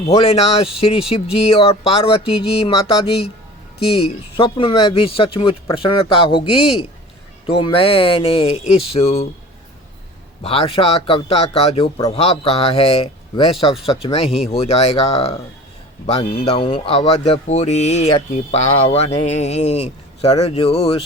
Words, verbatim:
भोलेनाथ, श्री शिव जी और पार्वती जी माता जी की स्वप्न में भी सचमुच प्रसन्नता होगी तो मैंने इस भाषा कविता का जो प्रभाव कहा है वह सब सच में ही हो जाएगा। बंदौ अवधपुरी अति पावने सरजू